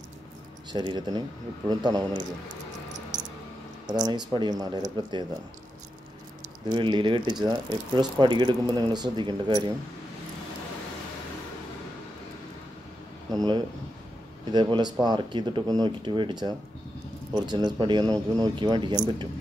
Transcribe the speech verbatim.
ശരീരത്തിന് ഇപ്പോഴും തണവ് നൽകും. അതാണ് ഈ സ്ഫടികമാലയുടെ പ്രത്യേകത. ഇത് വെള്ളിയിൽ കെട്ടിച്ചതാണ്. എപ്പോഴും സ്ഫടികം എടുക്കുമ്പോൾ നിങ്ങൾ ശ്രദ്ധിക്കേണ്ട കാര്യം, നമ്മൾ ഇതേപോലെ സ്പാർക്ക് ചെയ്തിട്ടൊക്കെ നോക്കിയിട്ട് മേടിച്ചാൽ ഒറിജിനൽ സ്ഫടികം നമുക്ക് നോക്കി മേടിക്കാൻ പറ്റും.